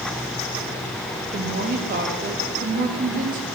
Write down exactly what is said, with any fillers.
Im Honiggarten, im Morgenwind